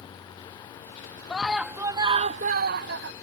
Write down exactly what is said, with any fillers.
(no speech)